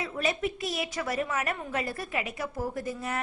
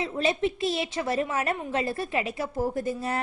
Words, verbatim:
உழைப்பிற்கு ஏற்ற வருமானம் உங்களுக்கு கிடைக்க போகுதுங்க.